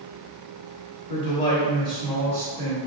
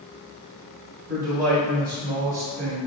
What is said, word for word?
for delight in the smallest things.